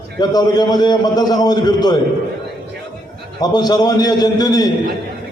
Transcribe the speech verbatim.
या तालुक्यामध्ये मतदारसंघामध्ये फिरतोय. आपण सर्वांनी या जनतेने